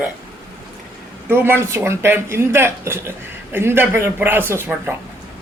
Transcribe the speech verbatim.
two months one time இந்த இந்த process மட்டும்